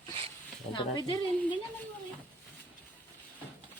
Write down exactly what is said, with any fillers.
Pwede rin, hindi naman mo rin.